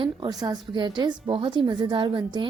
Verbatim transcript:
और साग स्पैगेटीज बहुत ही मज़ेदार बनते हैं।